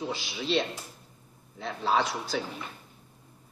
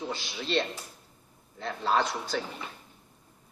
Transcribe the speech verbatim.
做实验来拿出证明。